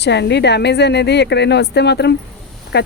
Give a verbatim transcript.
అండి డ్యామేజ్ అనేది ఎక్కడైనా వస్తే మాత్రం